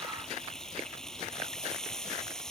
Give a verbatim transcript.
(no speech)